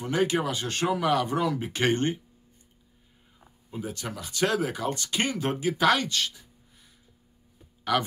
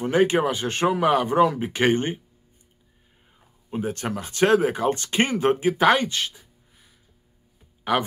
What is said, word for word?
Uneke was er schon mal Avrom Bikeli. Und der Tzemach Tzedek als Kind hat geteitscht.